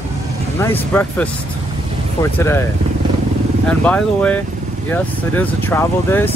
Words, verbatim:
A nice breakfast for today. And by the way, yes, it is a travel day.